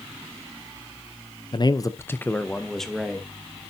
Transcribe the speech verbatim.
The name of the particular one was Ray.